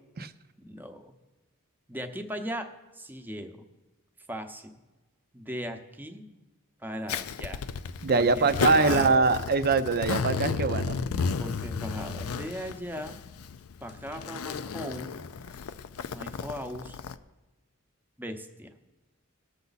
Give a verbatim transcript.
No. De aquí para allá, sí llego. Fácil. De aquí para allá. De allá para acá es la... Exacto, de allá para acá es que bueno. Porque bajada. De allá para acá, para my home, my house, bestia.